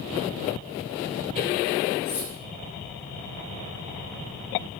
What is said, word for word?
(no speech)